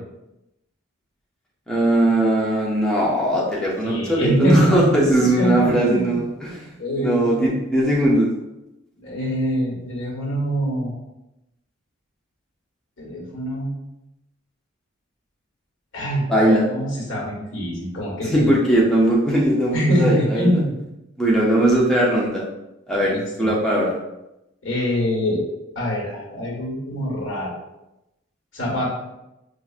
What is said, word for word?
Ah, no, teléfono obsoleto, no, eso es una frase, no, Eh, no, di- diez segundos. eh, teléfono, teléfono. Ay, Baila. no, sí está muy difícil. ¿Cómo que Sí, porque yo tampoco, yo tampoco sabía, la verdad. Bueno, hagamos otra ronda. A ver, tú la Listo. palabra. Eh, a ver, algo como raro. Zapato.